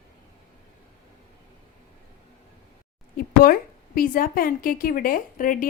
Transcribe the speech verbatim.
ഇപ്പോൾ pizza pancake ഇവിടെ ready